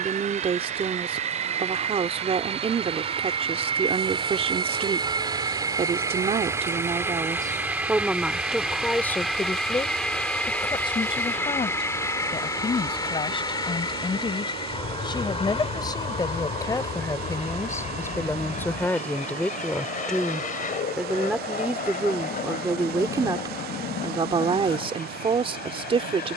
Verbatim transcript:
The noonday stillness of a house where an invalid catches the unrefreshing sleep that is denied to the night owls. Oh, Mama, don't cry so pitifully. It cuts me to the heart. Their opinions clashed, and indeed, she had never perceived that he had cared for her opinions as belonging to her, the individual. Dream. They will not leave the room, already waken up, and rub our eyes and force us differently